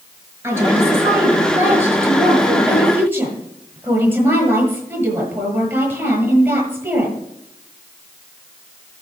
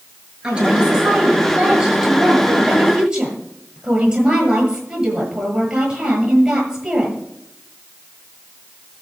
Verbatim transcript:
I joined a society pledged to benefit for the future. According to my lights, I do what poor work I can in that spirit.